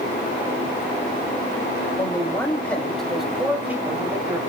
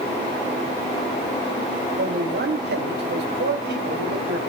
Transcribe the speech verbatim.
Only one tenant was poor people who let their